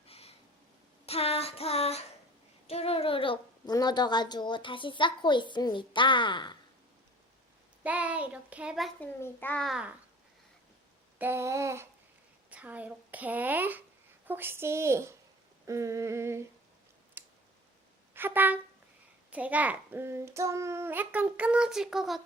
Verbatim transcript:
다, 다 쭈루루룩 무너져가지고 다시 쌓고 있습니다. 네, 이렇게 해봤습니다. 네, 자, 이렇게 혹시 음 하다 제가 음 좀 약간 끊어질 것 같